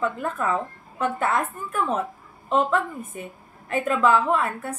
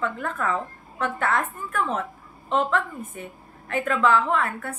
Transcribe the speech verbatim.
paglakaw, pagtaas ng kamot, o pagngisi, ay trabahoan kung